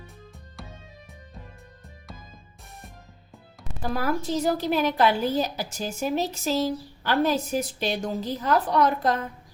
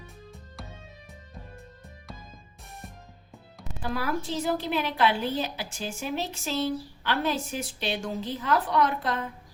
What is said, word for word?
तमाम चीज़ों की मैंने कर ली है अच्छे से मिक्सिंग। अब मैं इसे स्टे दूंगी हाफ आवर का।